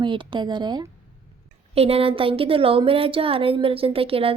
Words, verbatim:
ಇಡ್ತಾ ಇದ್ದಾರೆ. ಇನ್ನು ನನ್ನ ತಂಗಿದು ಲವ್ ಮ್ಯಾರೇಜು ಅರೇಂಜ್ ಮ್ಯಾರೇಜ್ ಅಂತ ಕೇಳೋದು